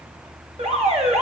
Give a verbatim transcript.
(no speech)